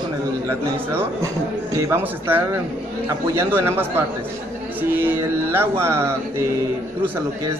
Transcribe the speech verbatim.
con el administrador, que vamos a estar apoyando en ambas partes. Si el agua eh, cruza lo que es